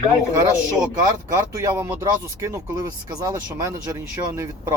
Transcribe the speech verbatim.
Ну, хорошо, кар- карту я вам одразу скинув, коли ви сказали, що менеджер нічого не відправив.